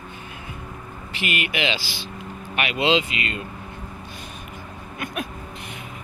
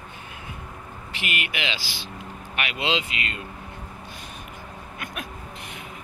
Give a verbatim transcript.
P S I love you.